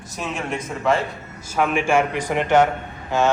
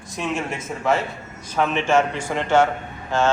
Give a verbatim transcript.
single ডিস্কের bike, সামনে tyre পিছনে টায়ার